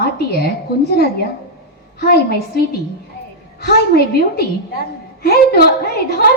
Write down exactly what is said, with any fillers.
ஆட்டிய கொஞ்சராதியா. Hi my sweetie, hi my beauty. Hey, hey,